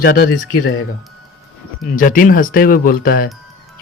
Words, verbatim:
ज़्यादा रिस्की रहेगा। जतिन हंसते हुए बोलता है,